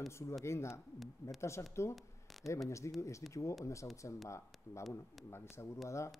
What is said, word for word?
zuluak egin da bertan sartu, baina ez ditugu ondo ezagutzen, ba, bueno, gizaburua da,